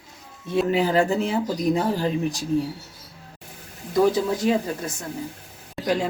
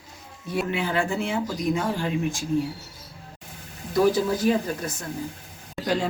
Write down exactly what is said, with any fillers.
ये हमने हरा धनिया, पुदीना और हरी मिर्ची ली है। दो चम्मच ही अदरक लहसुन है। पहले